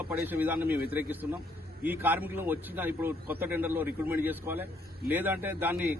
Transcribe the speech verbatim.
పడేసే విధానం మేము వ్యతిరేకిస్తున్నాం. ఈ కార్మికులను వచ్చిన ఇప్పుడు కొత్త టెండర్లో రిక్రూట్మెంట్ చేసుకోవాలి, లేదంటే దాన్ని